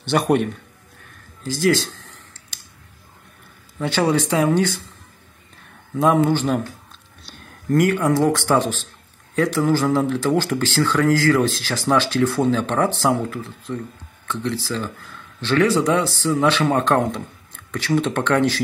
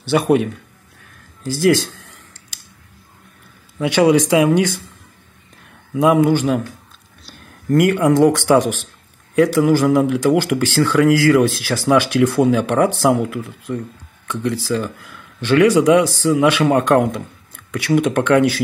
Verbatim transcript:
Заходим. Здесь сначала листаем вниз. Нам нужно ми Unlock статус. Это нужно нам для того, чтобы синхронизировать сейчас наш телефонный аппарат, сам вот тут, как говорится, железо, да, с нашим аккаунтом. Почему-то пока ничего